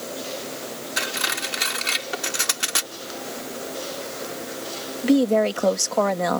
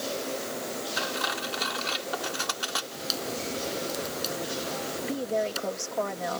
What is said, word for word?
Be very close, Coronel.